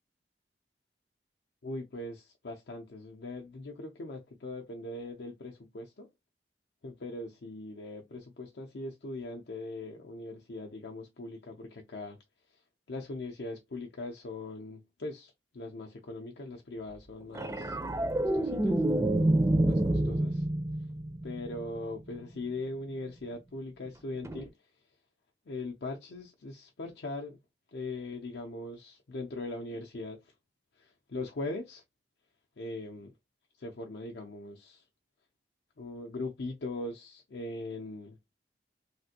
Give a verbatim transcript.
Uy, pues bastantes. De- de- yo creo que más que todo depende de- del presupuesto. Pero si de presupuesto así de estudiante de universidad, digamos, pública, porque acá las universidades públicas son, pues, las más económicas, las privadas son más costositas, más costosas. Pero, pues, así de universidad pública estudiantil, el parche es, es parchar, eh, digamos, dentro de la universidad. Los jueves em, se forma, digamos, uh, grupitos en